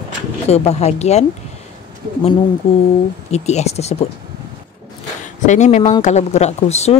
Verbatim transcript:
ke bahagian menunggu E T S tersebut. Saya ni memang kalau bergerak kursus